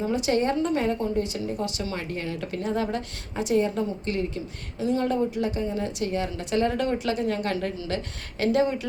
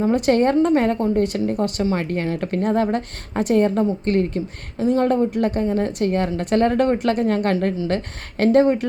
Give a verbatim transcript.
നമ്മൾ ചെയറിൻ്റെ മേലെ കൊണ്ടുവച്ചിട്ടുണ്ടെങ്കിൽ കുറച്ച് മടിയാണ് കേട്ടോ. പിന്നെ അതവിടെ ആ ചെയറിൻ്റെ മുക്കിലിരിക്കും. നിങ്ങളുടെ വീട്ടിലൊക്കെ അങ്ങനെ ചെയ്യാറുണ്ട്? ചിലരുടെ വീട്ടിലൊക്കെ ഞാൻ കണ്ടിട്ടുണ്ട്. എൻ്റെ വീട്ടിൽ